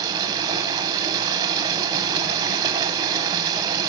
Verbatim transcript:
(no speech)